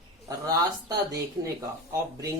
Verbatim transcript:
रास्ता देखने का और ब्रिंग